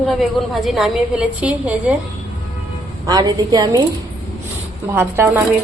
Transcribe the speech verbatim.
বেগুন ভাজি নামিয়ে ফেলেছি এই যে, আর এদিকে আমি ভাতটাও নামিয়ে